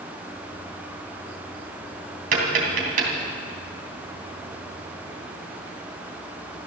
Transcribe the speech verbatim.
(no speech)